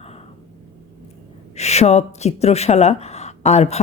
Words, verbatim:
সব চিত্রশালা আর